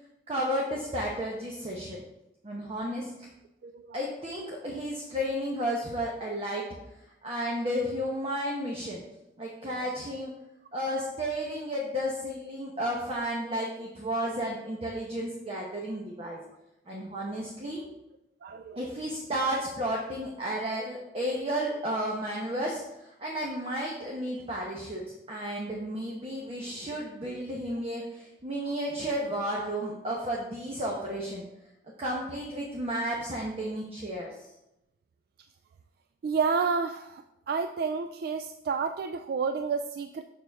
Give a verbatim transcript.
covered strategy session. And honest, I think he's training us for a light and a human mission. I catch him uh, staring at the ceiling uh, fan like it was an intelligence gathering device. And honestly, if he starts plotting aerial, aerial uh, maneuvers, and I might need parachutes, and maybe we should build him a miniature war room uh, for these operations, uh, complete with maps and tiny chairs. Yeah, I think he started holding a secret